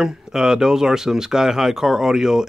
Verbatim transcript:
Uh, those are some Sky High car audio